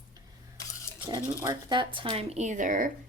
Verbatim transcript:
Didn't work that time either.